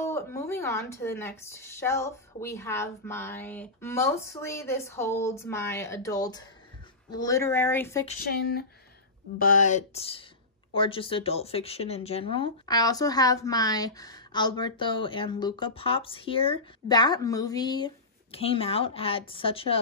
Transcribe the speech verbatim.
So moving on to the next shelf, we have my, mostly this holds my adult literary fiction, but, or just adult fiction in general. I also have my Alberto and Luca Pops here. That movie came out at such a